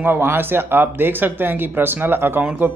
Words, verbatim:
वहां से आप देख सकते हैं कि पर्सनल अकाउंट को